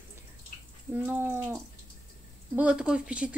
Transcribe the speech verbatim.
Но было такое впечатление,